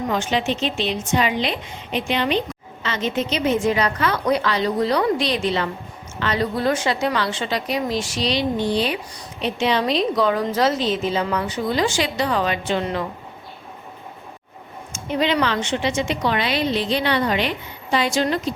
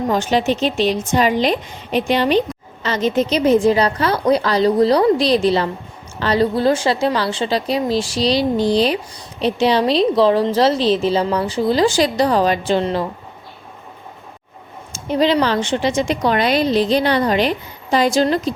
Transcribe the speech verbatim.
মশলা থেকে তেল ছাড়লে এতে আমি আগে থেকে ভেজে রাখা ওই আলুগুলো দিয়ে দিলাম। আলুগুলোর সাথে মাংসটাকে মিশিয়ে নিয়ে এতে আমি গরম জল দিয়ে দিলাম মাংসগুলো সেদ্ধ হওয়ার জন্য। এবারে মাংসটা যাতে কড়াইয়ে লেগে না ধরে তাই জন্য